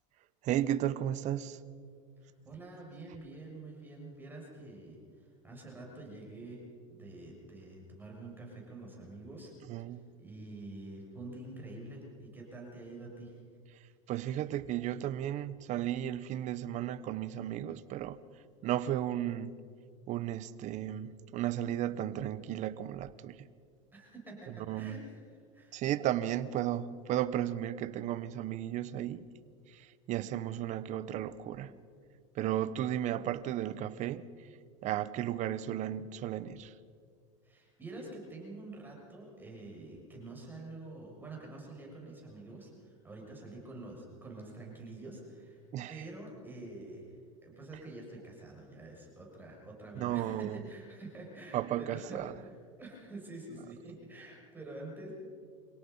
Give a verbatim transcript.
Hey, ¿qué tal? ¿Cómo estás? Hola, bien, bien, muy bien. Vieras que hace rato llegué de, de tomarme un café con los amigos Mm, y fue un día increíble. ¿Y qué tal te ha ido a ti? Pues fíjate que yo también salí el fin de semana con mis amigos, pero no fue un, un este, una salida tan tranquila como la tuya. Pero sí, también puedo, puedo presumir que tengo a mis amiguillos ahí y hacemos una que otra locura. Pero tú dime, aparte del café, ¿a qué lugares suelen, suelen ir? Vieras que tengo un rato eh, que no salgo, bueno, que no salía con mis amigos. Ahorita salí con los, con los tranquilillos, pero eh, pues es que ya estoy casado, ya es otra, otra vida. No, papá Pero casado. sí, sí, sí. Pero antes